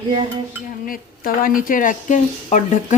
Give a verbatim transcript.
गया है। हमने तवा नीचे रख के और ढक्कन